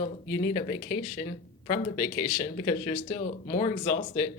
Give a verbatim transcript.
You need a vacation from the vacation because you're still more exhausted